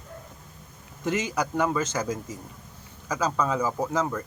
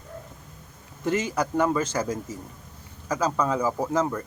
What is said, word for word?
three at number seventeen. At ang pangalawa po, number